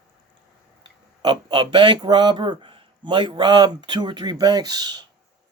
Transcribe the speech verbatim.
A, a bank robber might rob two or three banks